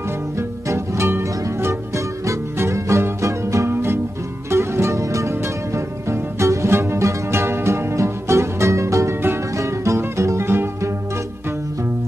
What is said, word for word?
(no speech)